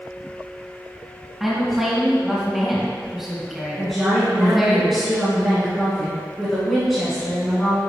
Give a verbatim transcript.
I'm a plain, rough man, pursued Carrie. A giant man appeared seen on the bank above him, with a Winchester in the hollow.